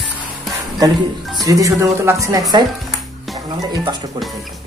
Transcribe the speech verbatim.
তাহলে কি স্মৃতিসৌধের মতো লাগছে না এক সাইড? এখন আমরা এই পাশটা করে ফেলবো।